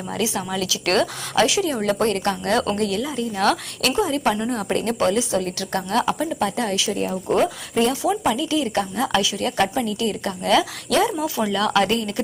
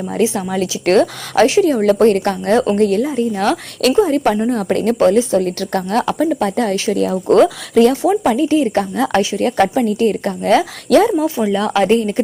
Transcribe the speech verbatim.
மாதிரி சமாளிச்சுட்டு ஐஸ்வர்யா உள்ள போயிருக்காங்க. உங்க எல்லாரையும் நான் என்கொயரி பண்ணணும் அப்படின்னு போலீஸ் சொல்லிட்டு இருக்காங்க. அப்படின்னு பார்த்து ஐஸ்வர்யாவுக்கு ரியா போன் பண்ணிட்டே இருக்காங்க. ஐஸ்வர்யா கட் பண்ணிட்டே இருக்காங்க. யாருமா போன்ல அது எனக்கு